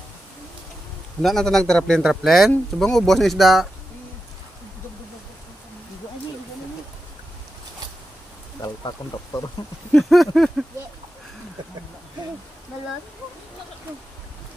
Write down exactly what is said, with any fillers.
Wala na tanang traplen-traplen. Subang ubos na isda. Dalpa kong doktor.